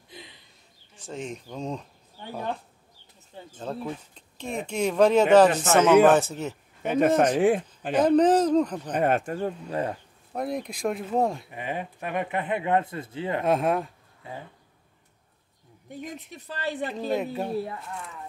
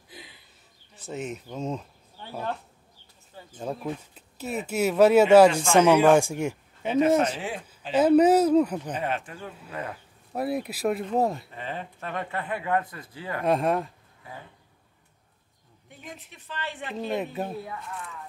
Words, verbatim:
Isso aí, vamos. Aí, ó. Ela curte. Que, que variedade de samambaia essa aqui? É mesmo, açaí, é mesmo, rapaz. É, tudo, ó. Olha aí que show de bola. É, tava carregado esses dias. Aham. É. Tem gente que faz aquele... A, a...